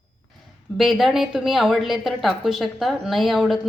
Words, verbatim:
बेदाणे तुम्ही आवडले तर टाकू शकता, नाही आवडत